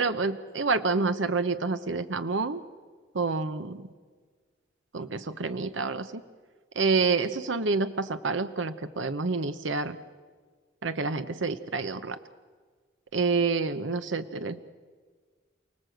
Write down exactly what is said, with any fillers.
Pero pues, igual podemos hacer rollitos así de jamón con, con queso cremita o algo así. Eh, esos son lindos pasapalos con los que podemos iniciar para que la gente se distraiga un rato. Eh, no sé, te,